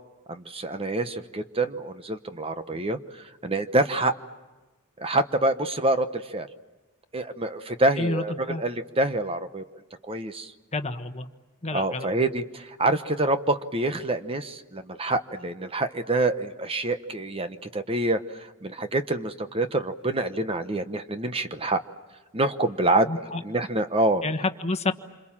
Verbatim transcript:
I'm س أنا آسف جدًا ونزلت من العربية، أنا ده الحق، حتى بقى بُص بقى رد الفعل، أ م في إيه داهية، رد الراجل الفعل؟ قال لي: "في داهية العربية." أنت كويس؟ جدع والله، جدع، آه، جدع. فهي دي عارف كده ربّك بيخلق ناس لمّا الحق لإن الحق ده أ أشياء ك يعني كتابية من حاجات المصداقيات اللي ربنا قال لنا عليها، إن إحنا نمشي بالحق، نحكم بالعدل، معاك حق. إن إحنا آه. يعني حتى مثلًا